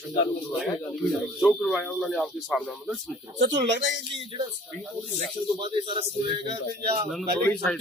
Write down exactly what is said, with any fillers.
ਜੋ ਕਰਵਾਇਆ ਉਹਨਾਂ ਨੇ ਆਪਦੇ ਹਿਸਾਬ ਨਾਲ ਮਤਲਬ ਸਰ ਤੁਹਾਨੂੰ ਲੱਗਦਾ ਹੈ ਕਿ ਜਿਹੜਾ ਸੁਪਰੀਮ ਕੋਰਟ ਦੇ ਇਲੈਕਸ਼ਨ ਤੋਂ ਬਾਅਦ ਇਹ ਸਾਰਾ ਕੁਝ ਹੋਏਗਾ ਜਾਂ